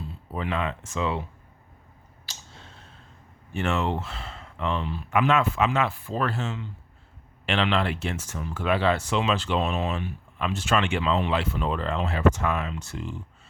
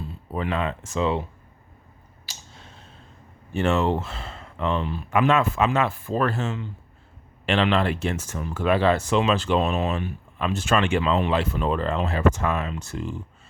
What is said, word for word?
or not. So, you know, um, I'm not I'm not for him, and I'm not against him, because I got so much going on. I'm just trying to get my own life in order. I don't have time to